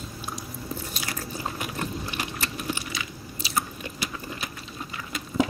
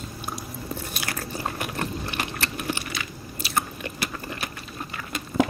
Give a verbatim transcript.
(no speech)